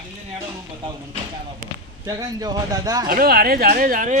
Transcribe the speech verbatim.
ચગન જો હો દાદા. અરે અરે જારે જારે